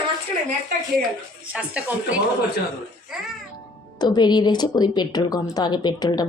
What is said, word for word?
তো বেরিয়ে দেখছি প্রদীপ পেট্রোল কম, তো আগে পেট্রোলটা